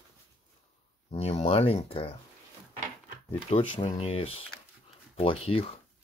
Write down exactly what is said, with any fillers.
не маленькая и точно не из плохих